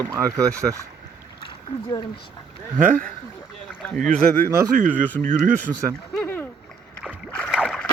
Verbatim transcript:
Arkadaşlar. Yüzüyorum işte. He? Yüze nasıl yüzüyorsun? Yürüyorsun sen.